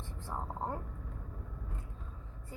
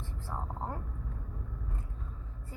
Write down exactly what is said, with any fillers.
สิบสอง